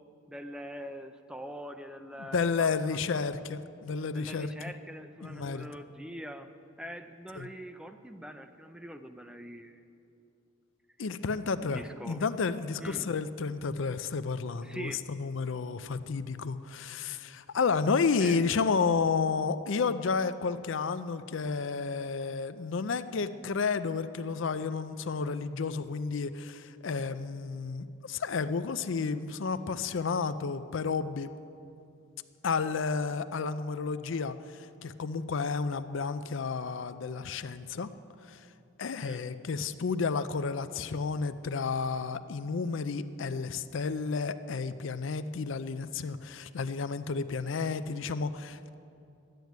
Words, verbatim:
delle storie, delle, delle ricerche, delle, delle ricerche, ricerche sulla neurologia. Eh, non sì. ricordi bene, perché non mi ricordo bene i... il trentatré. Il Intanto il discorso mm. del trentatré stai parlando, sì. questo numero fatidico. Allora, noi diciamo, io già è qualche anno che non è che credo, perché lo sai, io non sono religioso, quindi ehm, seguo così, sono appassionato per hobby al, alla numerologia, che comunque è una branchia della scienza, eh, che studia la correlazione tra i numeri e le stelle e i pianeti, l'allineazione, l'allineamento dei pianeti, diciamo